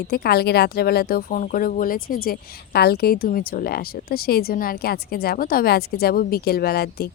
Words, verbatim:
এতে কালকে রাত্রেবেলাতেও ফোন করে বলেছে যে কালকেই তুমি চলে আসো, তো সেই জন্য আর কি আজকে যাব। তবে আজকে যাব বিকেলবেলার দিক।